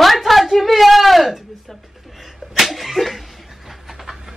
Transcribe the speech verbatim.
Why touching me?